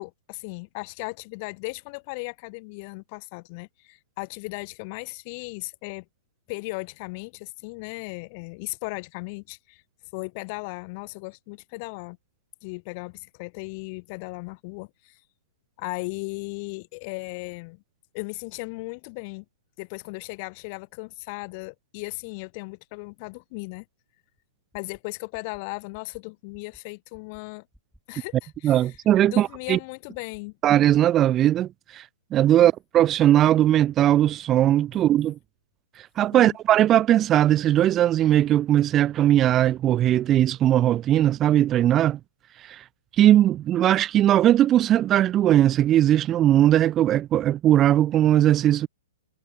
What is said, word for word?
Assim, acho que a atividade, desde quando eu parei a academia ano passado, né? A atividade que eu mais fiz, é, periodicamente, assim, né? É, esporadicamente, foi pedalar. Nossa, eu gosto muito de pedalar, de pegar uma bicicleta e pedalar na rua. Aí, é, eu me sentia muito bem. Depois, quando eu chegava, eu chegava cansada. E assim, eu tenho muito problema para dormir, né? Mas depois que eu pedalava, nossa, eu dormia feito uma. Ah, você vê como Dormia tem muito bem. áreas, né, da vida. É do profissional, do mental, do sono, tudo. Rapaz, eu parei para pensar, desses dois anos e meio que eu comecei a caminhar e correr, ter isso como uma rotina, sabe, e treinar, que eu acho que noventa por cento das doenças que existem no mundo é, recu- é cu- é curável com um exercício